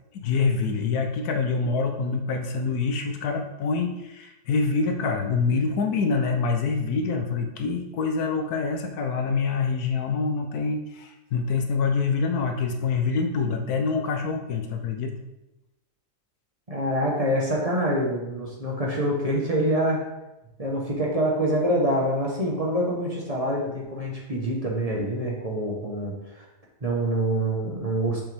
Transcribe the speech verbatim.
de ervilha. E aqui, cara, onde eu moro, quando pede sanduíche, os caras põem ervilha, cara. O milho combina, né? Mas ervilha, eu falei, que coisa louca é essa, cara? Lá na minha região não, não tem, não tem esse negócio de ervilha, não. Aqui eles põem ervilha em tudo, até no cachorro quente, não acredita? Caraca, é sacanagem. No, no cachorro quente aí já, já não fica aquela coisa agradável. Mas assim, quando vai comer um x-salada, ainda tem como a gente pedir também ali, né? Como, como não, não, não,